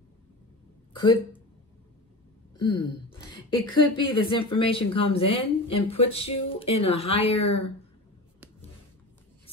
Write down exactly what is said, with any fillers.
Could, hmm, it could be this information comes in and puts you in a higher